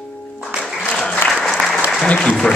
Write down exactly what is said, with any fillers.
Thank you for